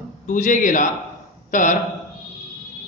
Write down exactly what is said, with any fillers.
to जे गेला तर